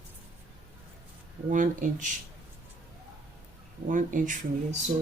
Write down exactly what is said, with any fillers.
one inch one inch from here. So